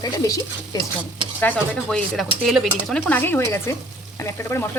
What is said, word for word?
এটা বেশি টেস্ট হবে। প্রায় তরকারিটা হয়ে গেছে, দেখো তেলও বেরিয়ে গেছে, অনেকক্ষণ আগেই হয়ে গেছে। আমি একটা করে মশলা